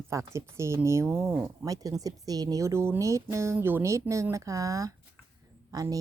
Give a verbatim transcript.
ฝักสิบสี่นิ้วไม่ถึงสิบสี่นิ้วดูนิดนึงอยู่นิดนึงนะคะอันนี้